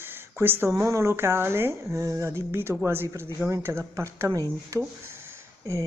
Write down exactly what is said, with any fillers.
Questo monolocale eh, adibito quasi praticamente ad appartamento, eh,